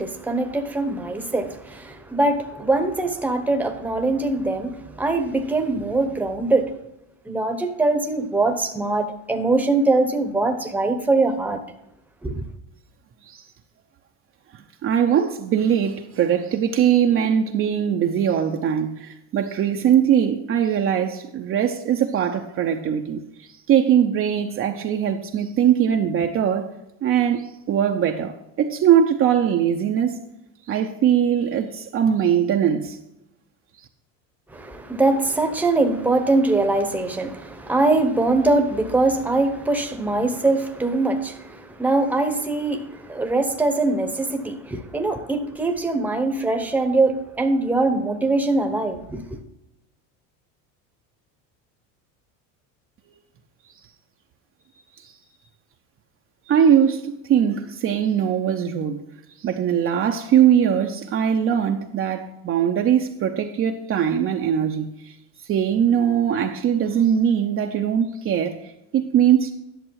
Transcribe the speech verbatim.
disconnected from myself. But once I started acknowledging them, I became more grounded. Logic tells you what's smart, emotion tells you what's right for your heart. I once believed productivity meant being busy all the time, but recently I realized rest is a part of productivity. Taking breaks actually helps me think even better and work better. It's not at all laziness, I feel it's a maintenance. That's such an important realization. I burnt out because I pushed myself too much. Now I see rest as a necessity. You know, it keeps your mind fresh and your and your motivation alive. I used to think saying no was rude, but in the last few years, I learned that boundaries protect your time and energy. Saying no actually doesn't mean that you don't care, it means